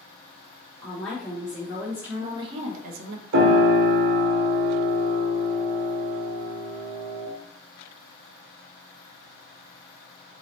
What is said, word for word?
All my comings and goings turn on the hand as one.